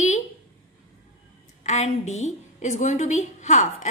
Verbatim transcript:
and D is going to be half.